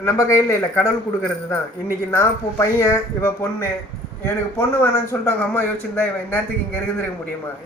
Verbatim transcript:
நம்ம கையில் இல்லை, கடவுள் கொடுக்கறது தான். இன்றைக்கி நான் இப்போ பையன், இவன் பொண்ணு, எனக்கு பொண்ணு வேணான்னு சொல்லிட்டு அவங்க அம்மா யோசிச்சுருந்தா இவன் இந்நேரத்துக்கு இங்கே இருந்துருக்க முடியுமா?